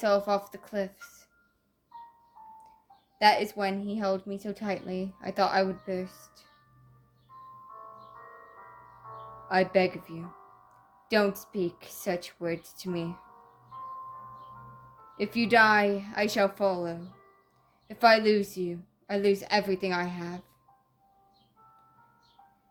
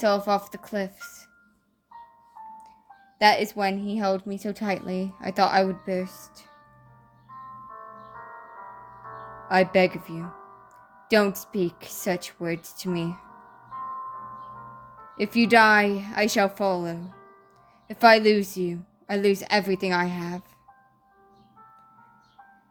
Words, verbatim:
dove off the cliffs. That is when he held me so tightly, I thought I would burst. I beg of you, don't speak such words to me. If you die, I shall follow. If I lose you, I lose everything I have.